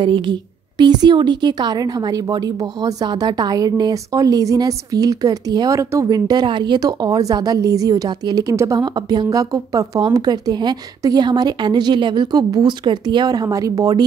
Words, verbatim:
करेगी। पीसीओडी के कारण हमारी बॉडी बहुत ज़्यादा टायर्डनेस और लेजीनेस फील करती है, और तो विंटर आ रही है तो और ज़्यादा लेज़ी हो जाती है। लेकिन जब हम अभ्यंगा को परफॉर्म करते हैं तो ये हमारे एनर्जी लेवल को बूस्ट करती है और हमारी बॉडी